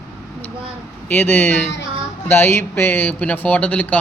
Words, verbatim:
ഏത് ഇതായി പിന്നെ ഫോട്ടോത്തിൽ